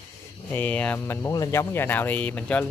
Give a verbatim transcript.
Thì mình muốn lên giống giờ nào thì mình cho